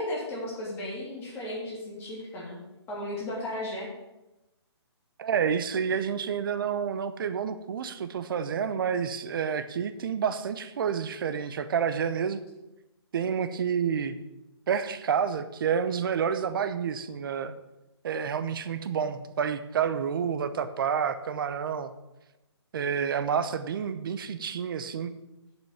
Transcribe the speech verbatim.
Deve ter umas coisas bem diferentes, assim, típica, né? Fala muito do acarajé. É, isso aí a gente ainda não, não pegou no curso que eu estou fazendo, mas é, aqui tem bastante coisa diferente. A acarajé mesmo tem uma aqui perto de casa, que é um dos melhores da Bahia, assim, né? É realmente muito bom. Vai caruru, vatapá, camarão. É, a massa é bem, bem fitinha, assim.